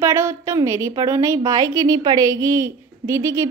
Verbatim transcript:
पढ़ो तो मेरी पढ़ो, नहीं भाई की नहीं पढ़ेगी, दीदी की